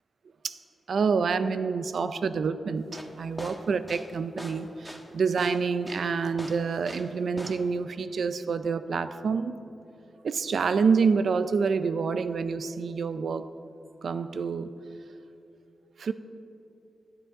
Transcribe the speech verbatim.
Oh, I'm in software development. I work for a tech company designing and uh, implementing new features for their platform. It's challenging but also very rewarding when you see your work come to fruition.